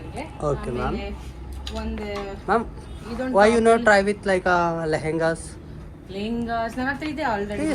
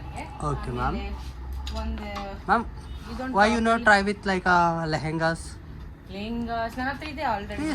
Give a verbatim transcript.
Okay, ma'am. One ma'am, why you not try with like uh, lehengas? Lehengas, ನನ್ನ ಹತ್ರ ಇದೆ already.